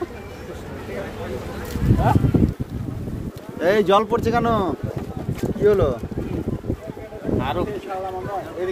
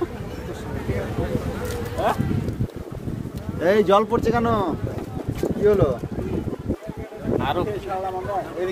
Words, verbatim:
এই জল পড়ছে কেন? কি হলো? আরো